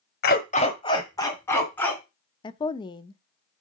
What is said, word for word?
Eponin.